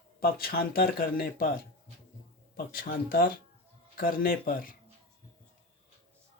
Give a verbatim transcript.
पक्षांतर करने पर, पक्षांतर करने पर।